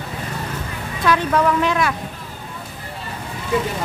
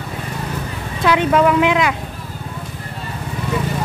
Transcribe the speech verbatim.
Cari bawang merah.